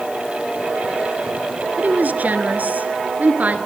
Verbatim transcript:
But he was generous and fine.